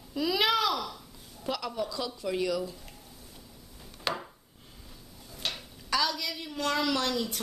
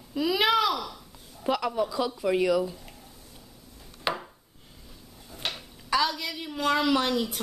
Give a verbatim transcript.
No! But I will cook for you. I'll give you more money tomorrow.